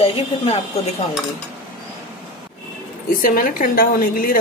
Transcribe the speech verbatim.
जाएगी फिर मैं आपको दिखाऊंगी। इसे मैंने ठंडा होने के लिए